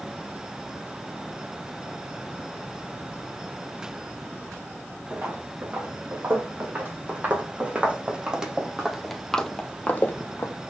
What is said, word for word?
(no speech)